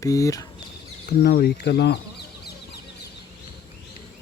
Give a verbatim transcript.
Pir Ghanauri Kalan